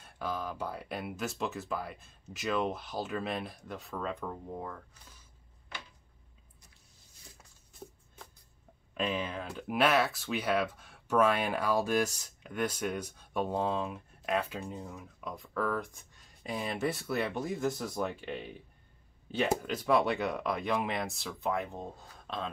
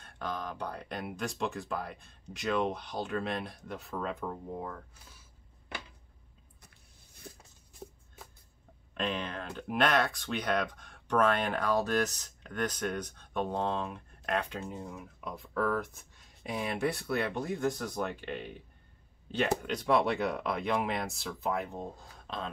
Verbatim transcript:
uh, by, and this book is by Joe Halderman, The Forever War. And next we have Brian Aldiss. This is The Long Afternoon of Earth. And basically, I believe this is like a, yeah, it's about like a, a young man's survival on